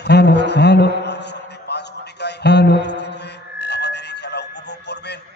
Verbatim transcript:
hello hello पाँच कोटी का हेलो